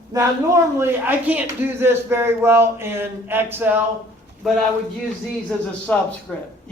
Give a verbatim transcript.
Now normally I can't do this very well in Excel, but I would use these as a subscript.